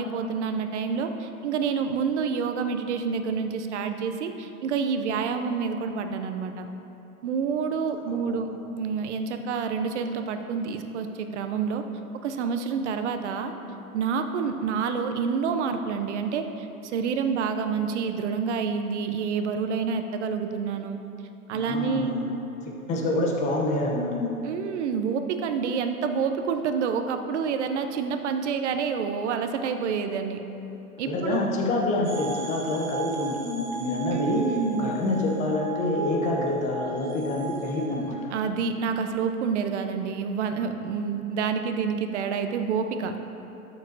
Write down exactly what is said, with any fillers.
అయిపోతున్నా అన్న టైంలో ఇంకా నేను ముందు యోగా మెడిటేషన్ దగ్గర నుంచి స్టార్ట్ చేసి ఇంకా ఈ వ్యాయామం మీద కూడా పడ్డాననమాట. మూడు, మూడు హ్మ్. ఎంచక్కా రెండు చేతులతో పట్టుకొని తీసుకొచ్చే క్రమంలో ఒక సంవత్సరం తర్వాత నాకు నాలో ఎన్నో మార్పులండి. అంటే శరీరం బాగా మంచి దృఢంగా అయింది. ఏ బరువులైనా ఎత్తగలుగుతున్నాను. అలానే ఫిట్‌నెస్‌గా కూడా స్ట్రాంగ్ అయ్యారనమాట మీరు. హ్మ్. ఓపికండి. ఎంత ఓపికుంటుందో. ఒకప్పుడు ఏదన్నా చిన్న పని చేయగానే ఓ అలసటయిపోయేదాన్ని. ఇప్పుడు అలాగా చికాకు లాంటిది చికాకులాగా కలుగుతూ ఉంటుందనమాట. మీరన్నది ఒక హ్మ్. రకంగా చెప్పాలంటే ఏకాగ్రత, ఓపిక అనేది పెరిగిందనమాట. అది నాకసలు ఓపికుండేది గాదండి. వన్ హ్మ్. దానికి దీనికి తేడా అయితే ఓపిక.